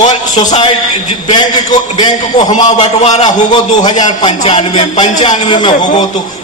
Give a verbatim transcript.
society bank को bank को हमारा बंटवारा होगा दो हजार पंचानवे पंचानवे में होगा तो